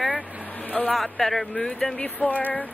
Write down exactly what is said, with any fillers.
A lot better mood than before.